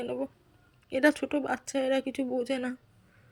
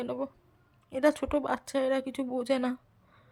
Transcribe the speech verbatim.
নেবো। এরা ছোট বাচ্চা, এরা কিছু বোঝে না।